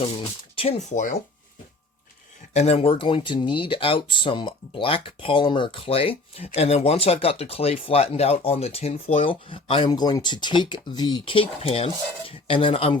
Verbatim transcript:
some tin foil. And then we're going to knead out some black polymer clay. And then once I've got the clay flattened out on the tin foil, I am going to take the cake pan and then I'm